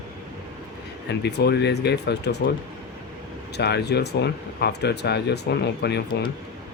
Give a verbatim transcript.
And before erase guys, first of all charge your phone. After charge your phone, open your phone